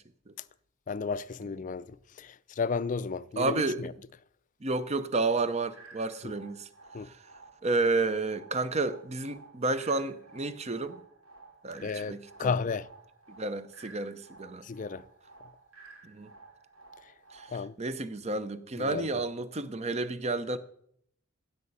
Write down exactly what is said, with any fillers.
Ben de başkasını bilmezdim. Sıra bende o zaman. Yine Abi üç mü yaptık? yok yok daha var var var süremiz. Hı. Ee, kanka bizim ben şu an ne içiyorum? Yani Ee, içmek tabii kahve, sigara sigara sigara. sigara. Hı. Tamam. Neyse güzeldi. Pinani'yi Güzeldi. anlatırdım hele bir gelden